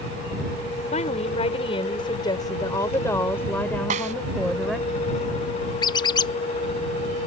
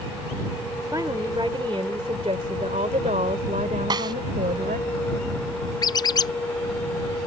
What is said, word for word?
Finally, Raggedy Andy suggested that all the dolls lie down upon the floor directly.